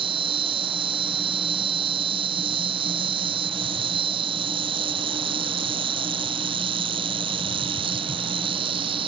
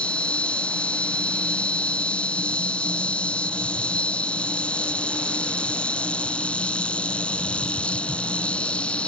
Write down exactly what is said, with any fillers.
(no speech)